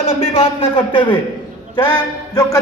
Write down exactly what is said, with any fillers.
लंबी बात न करते हुए, चाहे जो